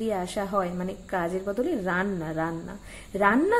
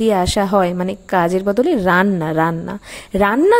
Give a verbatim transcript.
দিয়ে আসা হয়, মানে কাজের বদলে রান্না রান্না রান্না